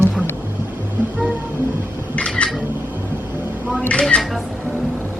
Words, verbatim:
머리를 닦았어요.